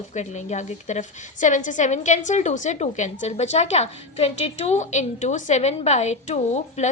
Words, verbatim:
कर लेंगे आगे की तरफ। सेवन से सेवन कैंसिल, टू से टू कैंसिल, बचा क्या twenty two into seven by two plus